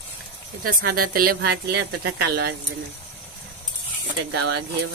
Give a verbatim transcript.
এটা সাদা তেলে ভাজলে এতটা কালো আসবে না, এটা গাওয়া ঘিয়ে